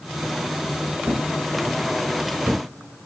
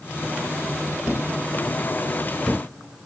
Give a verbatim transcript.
(no speech)